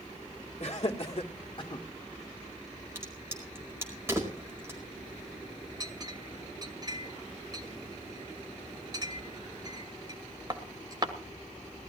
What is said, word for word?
(no speech)